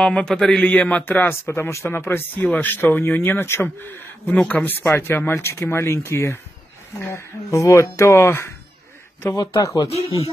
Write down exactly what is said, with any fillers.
Мы подарили ей матрас, потому что она просила, что у нее не на чем внукам спать, а мальчики маленькие. Вот, то, то вот так вот.